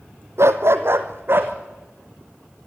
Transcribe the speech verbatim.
(no speech)